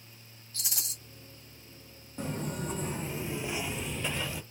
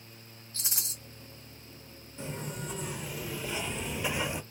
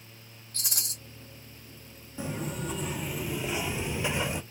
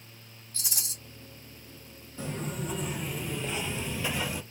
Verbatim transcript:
(no speech)